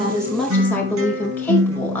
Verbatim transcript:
as much as I believe him capable of.